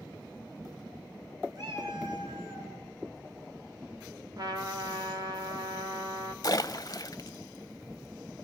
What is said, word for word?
(no speech)